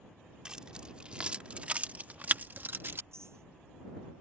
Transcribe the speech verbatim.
(no speech)